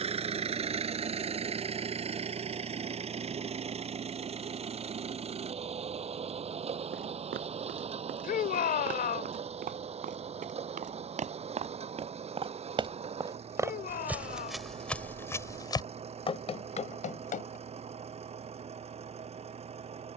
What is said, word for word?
(no speech)